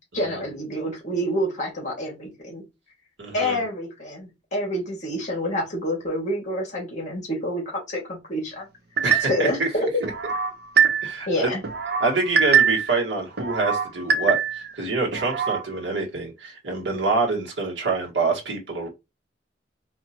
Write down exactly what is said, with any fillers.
generally they would we would fight about everything. Mm-hmm. Everything, every decision would have to go through a rigorous arguments before we come to a conclusion. So, yeah. I think you guys would be fighting on who has to do what. Because, you know, Trump's not doing anything. And Bin Laden's going to try and boss people